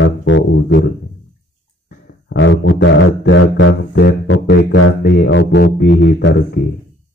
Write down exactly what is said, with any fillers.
tanpa uzur. Al muta'adda kang den pepekani apa bihi tarki